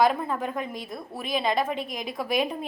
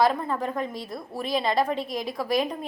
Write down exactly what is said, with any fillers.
மர்ம நபர்கள் மீது உரிய நடவடிக்கை எடுக்க வேண்டும்